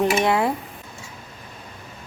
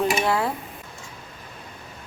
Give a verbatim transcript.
लिया है।